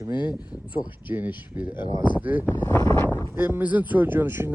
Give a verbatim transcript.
kimi çox geniş bir ərazidir. Evimizin çöl görünüşü